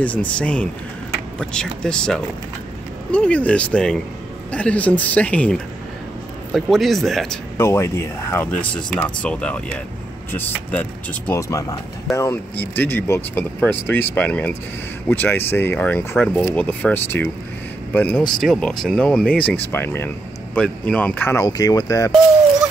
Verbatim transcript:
is insane. But check this out. Look at this thing. That is insane. Like, what is that? No idea how this is not sold out yet. Just that just blows my mind. Found the digibooks for the first three Spider-Mans, which I say are incredible. Well, the first two, but no steelbooks and no Amazing Spider-Man. But you know, I'm kind of okay with that.